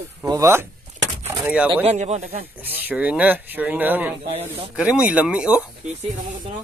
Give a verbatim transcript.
Mau ba? Dagan ya, Bon, dagan. Sure na, sure na. Kari mo ilami oh. Pisi naman ko to no.